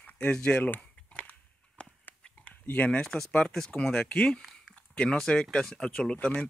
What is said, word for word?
es hielo. Y en estas partes como de aquí, que no se ve casi absolutamente